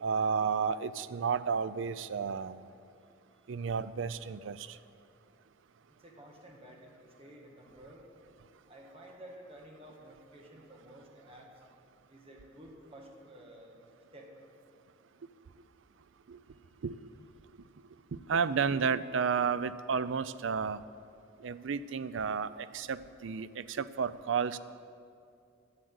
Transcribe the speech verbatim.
Uh, it's not always uh, in your best interest. It's a constant battle to stay in control. I find that turning off notification for most apps is a good first uh, step. I've done that uh, with almost uh, everything uh, except the except for calls